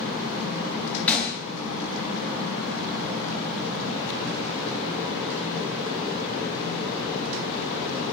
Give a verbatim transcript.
(no speech)